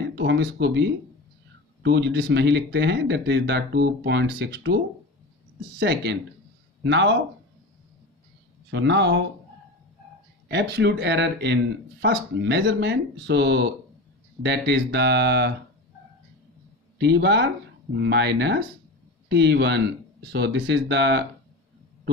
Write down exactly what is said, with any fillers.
तो हम इसको भी टू डिजिट्स में ही लिखते हैं, that is the two point six to second. Now so now absolute error in first measurement, so that is the t bar minus t one. So this is the